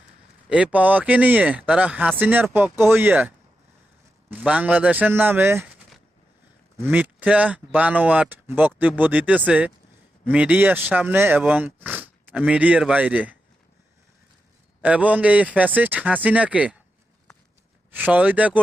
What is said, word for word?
এই পাওয়াকে নিয়ে তারা হাসিনার পক্ষ হইয়া বাংলাদেশের নামে মিথ্যা বানোয়াট বক্তব্য দিতেছে মিডিয়ার সামনে এবং মিডিয়ার বাইরে, এবং এই ফ্যাসিস্ট হাসিনাকে সহায়তা